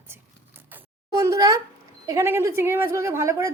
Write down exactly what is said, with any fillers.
বন্ধুরা এখানে কিন্তু চিংড়ি মাছগুলোকে ভালো করে